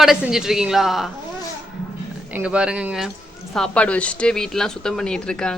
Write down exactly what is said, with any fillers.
சாப்பாடு செஞ்சுட்டு இருக்கீங்களா? எங்க பாருங்க, சாப்பாடு வச்சுட்டு வீட்டெல்லாம் சுத்தம் பண்ணிட்டு இருக்காங்க.